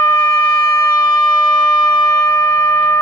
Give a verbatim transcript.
(no speech)